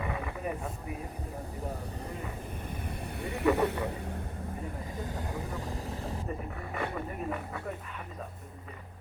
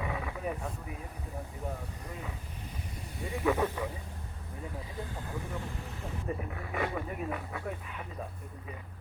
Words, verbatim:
이번에 다솔이 여기서는 제가 그걸 여력이 없었어요. 왜냐면 해전사 바로 들어가면 힘이 있는데 지금 여기는 물까지 다 합니다. 그래서 이제